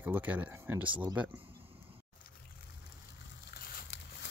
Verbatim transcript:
Take a look at it in just a little bit.